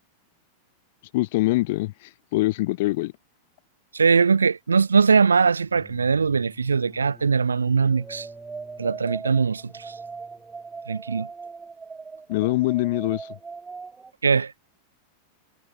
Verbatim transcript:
Pues justamente podrías encontrar el guay. Sí, yo creo que no, no sería mal así para que me den los beneficios de que, ah, ten hermano, un Amex, te la tramitamos nosotros, tranquilo. Me da un buen de miedo eso. ¿Qué?